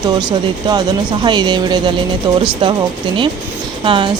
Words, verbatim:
ತೋರಿಸೋದಿತ್ತು, ಅದನ್ನು ಸಹ ಇದೇ ವಿಡಿಯೋದಲ್ಲಿ ತೋರಿಸ್ತಾ ಹೋಗ್ತೀನಿ.